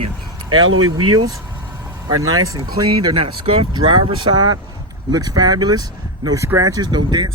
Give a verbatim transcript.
Alloy wheels are nice and clean. They're not scuffed. Driver's side looks fabulous. No scratches, no dents.